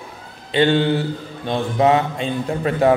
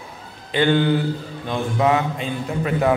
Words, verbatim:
Él nos va a interpretar